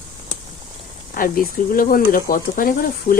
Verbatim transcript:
আর বিস্কুটগুলো বন্ধুরা কতখানি করে ফুলে